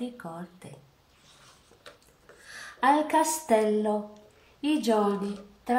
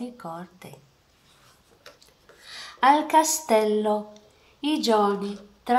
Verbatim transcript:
Ricordi. Al castello i giorni